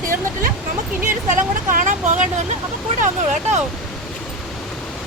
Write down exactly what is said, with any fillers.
തീർന്നിട്ടില്ല. നമുക്ക് ഇനി ഒരു സ്ഥലം കൂടെ കാണാൻ പോകേണ്ടതുണ്ട്. അപ്പോൾ കൂടെ വന്നോളൂ കേട്ടോ.